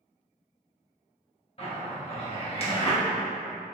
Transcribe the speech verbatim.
(no speech)